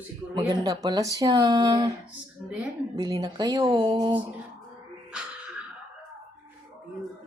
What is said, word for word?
Siguro maganda yan. Pala siya. Yes. And then, bili na kayo.